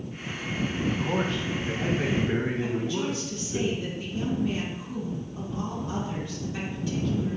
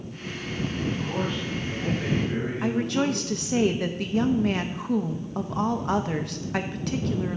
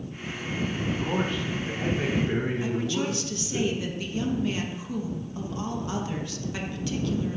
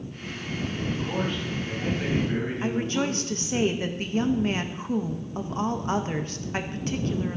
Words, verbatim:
Of course, they had been buried I in the rejoice to woods say that the young man whom, of all others, I particularly